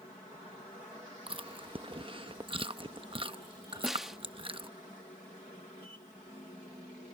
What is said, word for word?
(no speech)